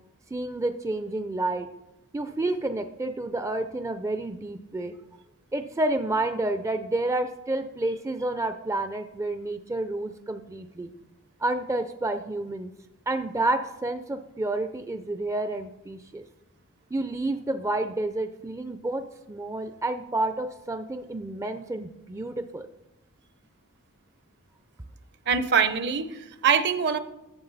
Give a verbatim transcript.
seeing the changing light. You feel connected to the earth in a very deep way. It's a reminder that there are still places on our planet where nature rules completely, untouched by humans, and that sense of purity is rare and precious. You leave the white desert feeling both small and part of something immense and beautiful. And finally, I think one of